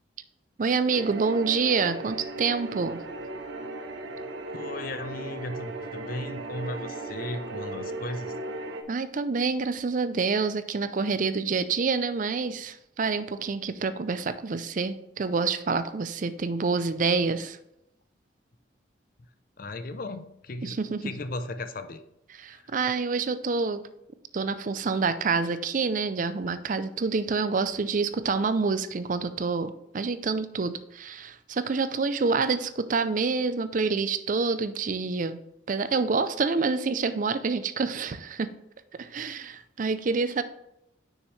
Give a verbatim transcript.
Oi, amigo, bom dia. Quanto tempo? Oi, amiga, tudo bem? Como vai você? Como andam as coisas? Ai, tô bem, graças a Deus, aqui na correria do dia a dia, né? Mas parei um pouquinho aqui para conversar com você, que eu gosto de falar com você, tem boas ideias. Ai, que bom. O que, que, que que você quer saber? Ai, hoje eu tô, tô na função da casa aqui, né? De arrumar a casa e tudo, então eu gosto de escutar uma música enquanto eu tô ajeitando tudo. Só que eu já tô enjoada de escutar a mesma playlist todo dia. Apesar- Eu gosto, né? Mas assim, chega uma hora que a gente cansa. Aí queria saber.